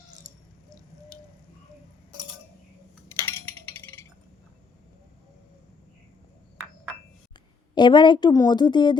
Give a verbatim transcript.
এবার একটু মধু দিয়ে